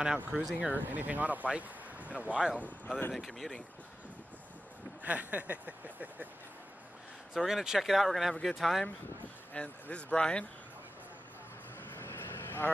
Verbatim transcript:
out cruising or anything on a bike in a while, other than commuting. So we're gonna check it out. We're gonna have a good time. And this is Brian.